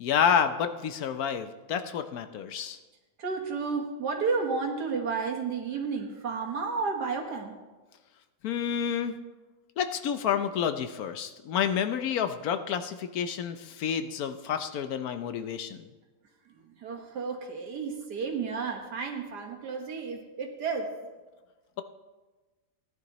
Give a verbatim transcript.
Yeah, but we survive. That's what matters. True, true. What do you want to revise in the evening, pharma or biochem? Hmm. Let's do pharmacology first. My memory of drug classification fades uh, faster than my motivation. Oh, okay, same here. Fine, pharmacology is it is.